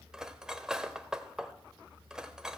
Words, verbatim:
(no speech)